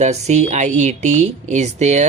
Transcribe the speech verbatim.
The C I E T is there.